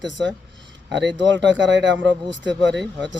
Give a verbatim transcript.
আর এই দলটা কারা এটা আমরা বুঝতে পারি, হয়তো